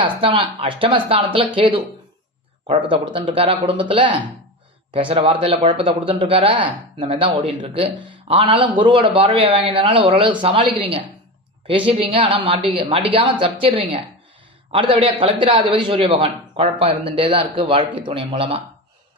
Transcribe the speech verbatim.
அஸ்தம அஷ்டமஸ்தானத்தில் கேது குழப்பத்தை கொடுத்துட்டு இருக்காரா, குடும்பத்தில் பேசுகிற வார்த்தையில் குழப்பத்தை கொடுத்துட்டு இருக்காரா, இந்த மாதிரி தான் ஓடின்னு இருக்கு. ஆனாலும் குருவோட பார்வையை வாங்கினதுனால ஓரளவுக்கு சமாளிக்கிறீங்க, பேசிடுறீங்க, ஆனால் மாட்டிக்க மாட்டிக்காமல் தப்பிச்சிடுறீங்க. அடுத்தபடியாக கலத்திராதிபதி சூரிய பகவான் குழப்பம் இருந்துகிட்டே தான் இருக்குது வாழ்க்கை துணை மூலமாக.